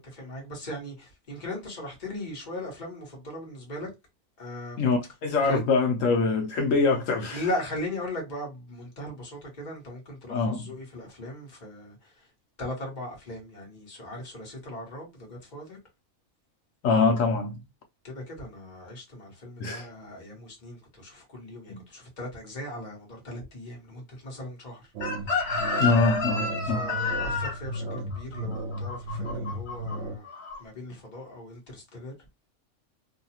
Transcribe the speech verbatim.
اتفق معاك، بس يعني يمكن انت شرحت لي شويه الافلام المفضله بالنسبه لك. آه اه عايز اعرف بقى انت بتحب ايه اكتر. لا خليني اقول لك بقى بمنتهى البساطه كده، انت ممكن تلخص اه ذوقي في الافلام في ثلاث اربع افلام. يعني سو- عارف ثلاثيه العراب، ذا جاد فاذر. اه طبعا. كده كده انا عشت مع الفيلم ده ايام وسنين، كنت بشوفه كل يوم، يعني كنت بشوف الثلاث اجزاء على مدار ثلاث ايام لمده مثلا شهر. اه اه اه فأثر فيها بشكل كبير. لو تعرف الفيلم اللي هو ما بين الفضاء او انترستيلر.